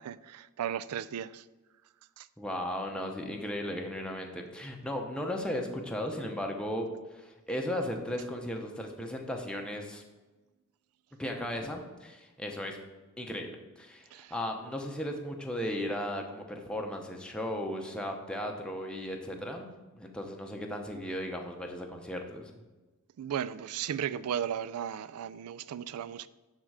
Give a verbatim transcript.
para los tres días. Wow, no, sí, increíble, genuinamente. No, no los había escuchado, sin embargo, eso de hacer tres conciertos, tres presentaciones, pie a cabeza, eso es increíble. Ah, no sé si eres mucho de ir a como performances, shows, a teatro y etcétera. Entonces no sé qué tan seguido, digamos, vayas a conciertos. Bueno, pues siempre que puedo, la verdad, a- me gusta mucho la música.